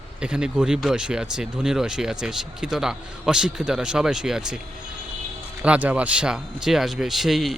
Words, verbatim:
এখানে গরিবরা শুয়ে আছে, ধনীরা শুয়ে আছে, শিক্ষিতরা অশিক্ষিতরা সবাই শুয়ে আছে। রাজা বাদশাহ যে আসবে সেই